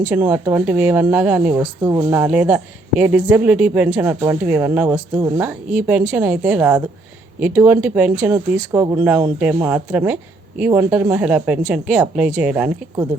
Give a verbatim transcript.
Pension అటువంటివి ఏమన్నా కానీ వస్తూ ఉన్నా, లేదా ఏ డిజబిలిటీ పెన్షన్ అటువంటివి ఏమన్నా వస్తూ ఉన్నా ఈ పెన్షన్ అయితే రాదు. ఎటువంటి పెన్షన్ తీసుకోకుండా ఉంటే మాత్రమే ఈ ఒంటరి మహిళా పెన్షన్కి అప్లై చేయడానికి కుదురు.